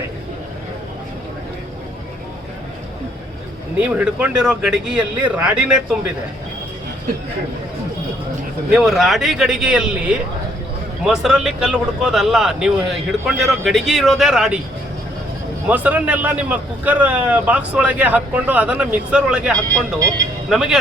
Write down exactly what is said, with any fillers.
ನೀವು ಹಿಡ್ಕೊಂಡಿರೋ ಗಡಿಗೆಯಲ್ಲಿ ರಾಡಿನೇ ತುಂಬಿದೆ. ನೀವು ರಾಡಿ ಗಡಿಗೆಯಲ್ಲಿ ಮೊಸರಲ್ಲಿ ಕಲ್ಲು ಹುಡ್ಕೋದಲ್ಲ, ನೀವು ಹಿಡ್ಕೊಂಡಿರೋ ಗಡಿಗೆ ಇರೋದೇ ರಾಡಿ. ಮೊಸರನ್ನೆಲ್ಲ ನಿಮ್ಮ ಕುಕ್ಕರ್ ಬಾಕ್ಸ್ ಒಳಗೆ ಹಾಕ್ಕೊಂಡು ಅದನ್ನು ಮಿಕ್ಸರ್ ಒಳಗೆ ಹಾಕ್ಕೊಂಡು ನಮಗೆ